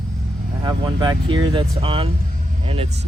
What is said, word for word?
I have one back here that's on, and it's